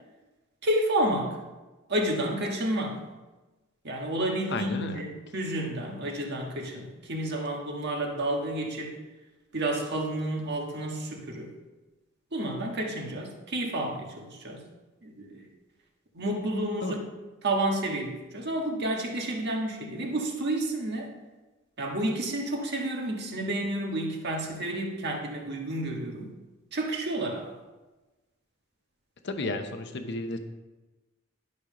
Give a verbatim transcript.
Keyif almak. Acıdan kaçınmak. Yani Aynen öyle. olabildiğince hüzünden, acıdan kaçın. Kimi zaman bunlarla dalga geçip biraz halının altına süpürüp bunlardan kaçınacağız. Keyif almaya çalışacağız. Mutluluğumuzu tavan seviyede tutacağız. Ama bu gerçekleşebilen bir şey değil. Ve bu stoizmle, yani bu ikisini çok seviyorum, ikisini beğeniyorum. Bu iki felsefeyi kendime uygun görüyorum. Çakışıyorlar abi. E tabii yani sonuçta biriyle